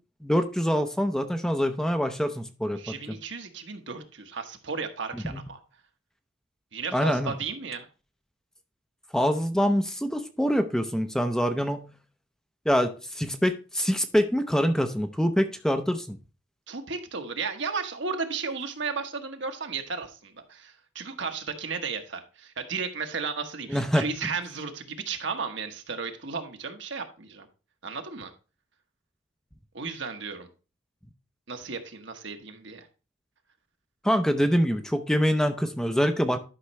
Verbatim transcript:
dört yüz alsan zaten şu an zayıflamaya başlarsın spor yaparken. iki bin iki yüz iki bin dört yüz. Ha spor yaparken ama. Yine fazla aynen, aynen. Değil mi ya? Fazlamsı da spor yapıyorsun. Sen zargan o. Ya six pack, six pack mi karın kası mı? Two pack çıkartırsın. Two pack de olur. Ya yavaş orada bir şey oluşmaya başladığını görsem yeter aslında. Çünkü karşıdakine de yeter. Ya direkt mesela nasıl diyeyim? Chris Hemsworth gibi çıkamam yani, steroid kullanmayacağım, bir şey yapmayacağım. Anladın mı? O yüzden diyorum. Nasıl yapayım, nasıl edeyim diye. Kanka dediğim gibi çok yemeğinden kısma. Özellikle bak